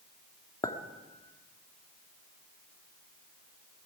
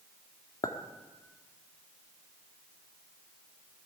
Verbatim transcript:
(no speech)